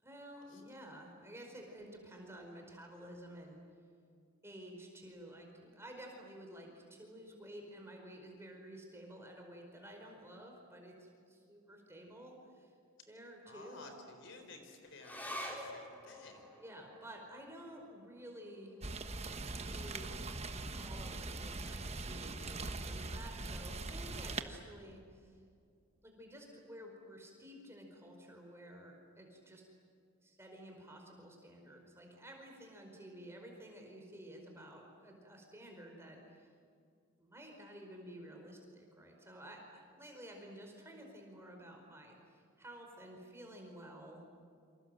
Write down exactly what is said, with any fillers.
Well, yeah, I guess it, it depends on metabolism and age too. Like, I definitely would like to lose weight, and my weight is very stable at a weight that I don't love, but it's super stable there too. Ah, so you've experienced the same thing. Yeah, but I don't really use all of the things that, so maybe I just really, like we just, we're, we're steeped in a culture where it's just setting impossible standards. Like everything on T V, everything that you see is about a, a standard that might not even be realistic, right? So I lately I've been just trying to think more about my health and feeling well